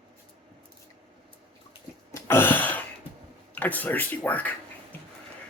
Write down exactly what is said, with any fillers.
That's thirsty work.